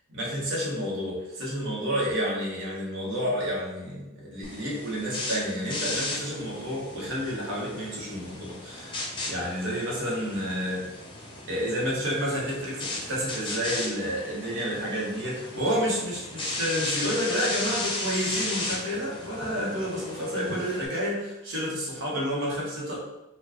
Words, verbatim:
ما تنساش الموضوع، ما تنساش الموضوع، يعني يعني الموضوع يعني ليك وللناس التانية، يعني انت ما تنساش الموضوع وخلي اللي حواليك ما ينسوش الموضوع. يعني زي مثلا آه، زي ما انت شايف مثلا نتفليكس بتكتسح ازاي ال- الدنيا بالحاجات ديت، وهو مش مش مش مش بيقول لك لا يا جماعه دول كويسين ومش عارف ايه، لا ولا كل بس، بس كل اللي كان شله الصحاب اللي هم الخمسه